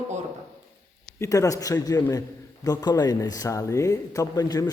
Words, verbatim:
Orba. I teraz przejdziemy do kolejnej sali. To będziemy